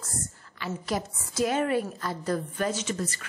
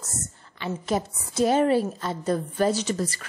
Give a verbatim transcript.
and kept staring at the vegetable screen.